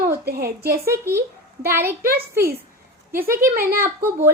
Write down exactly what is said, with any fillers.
होते हैं, जैसे कि डायरेक्टर्स फीस। जैसे कि मैंने आपको बोला